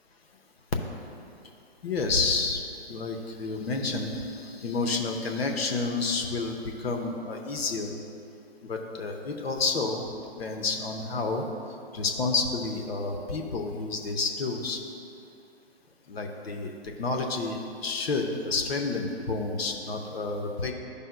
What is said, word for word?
Yes, like you mentioned, emotional connections will become uh, easier, but uh, it also depends on how responsibly uh, people use these tools. Like the technology should strengthen bonds, not uh, replace